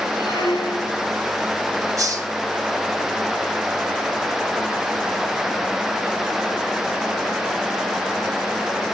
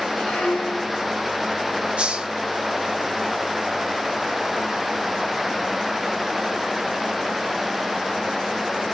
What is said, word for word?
(no speech)